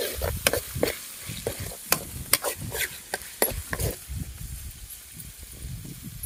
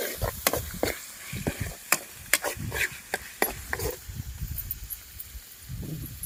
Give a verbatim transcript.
(no speech)